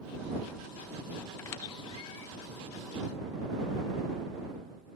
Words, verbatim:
(no speech)